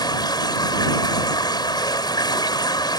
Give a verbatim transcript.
(no speech)